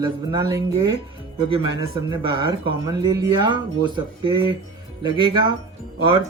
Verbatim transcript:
Plus बना लेंगे क्योंकि माइनस हमने बाहर कॉमन ले लिया, वो सबके लगेगा। और